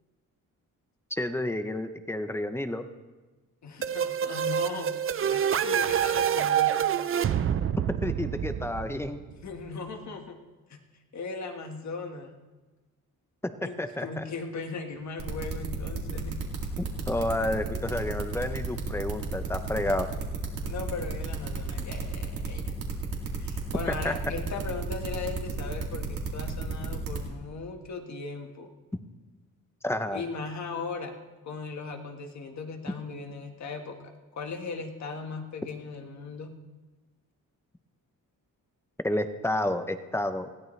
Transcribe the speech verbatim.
Yo te dije que el, que el río Nilo. No, Dijiste que estaba bien. no. Es el Amazonas. Qué pena, qué mal juego entonces. Oh, vale, o sea, que no te ni tu pregunta, estás fregado. No, pero es el Amazonas. ¿Qué? Bueno, ahora, esta pregunta se la debes de saber porque esto ha sonado por mucho tiempo. Ajá. Y más ahora, con los acontecimientos que estamos viviendo en esta época. ¿Cuál es el estado más pequeño del mundo? El estado, estado.